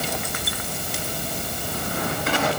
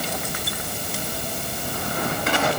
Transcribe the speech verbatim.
(no speech)